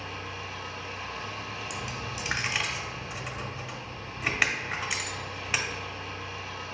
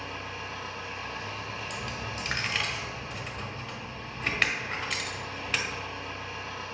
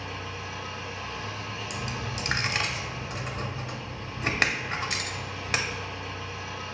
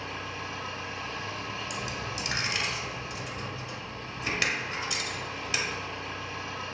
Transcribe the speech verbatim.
(no speech)